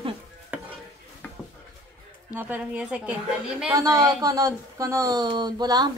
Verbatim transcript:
No, pero fíjese que cuando, cuando, cuando volaban